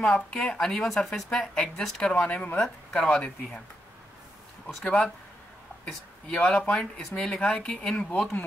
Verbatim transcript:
आपके uneven surface पे adjust करवाने में मदद करवा देती है। उसके बाद इस ये वाला पॉइंट इसमें लिखा है कि इन बोथ